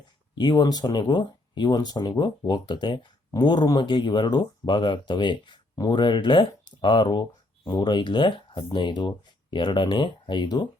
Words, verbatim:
ಈ ಒಂದು ಸೊನ್ನೆಗೂ ಈ ಒಂದು ಸೊನ್ನೆಗೂ ಹೋಗ್ತದೆ. ಮೂರು ಮಧ್ಯೆ ಇವೆರಡು ಭಾಗ ಆಗ್ತವೆ. ಮೂರೆರಡಲೆ ಆರು, ಮೂರೈದಲೆ ಹದಿನೈದು, ಎರಡನೇ ಐದು